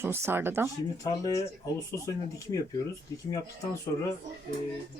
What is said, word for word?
tarlada? Şimdi tarlaya Ağustos ayında dikim yapıyoruz. Dikim yaptıktan sonra e,